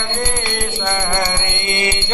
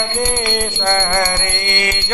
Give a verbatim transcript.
Jagdish Hari.